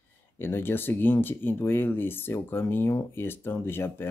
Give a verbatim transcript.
E no dia seguinte, indo ele seu caminho, e estando já perto